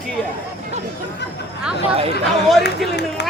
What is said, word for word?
original